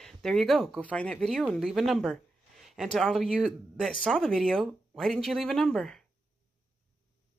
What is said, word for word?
There you go. Go find that video and leave a number. And to all of you that saw the video, why didn't you leave a number?